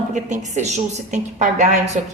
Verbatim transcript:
porque tem que ser justo, tem que pagar, não sei o quê.